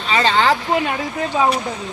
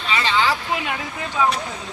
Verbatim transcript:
ఆడ ఆపుకొని అడిగితే బాగుంటుంది.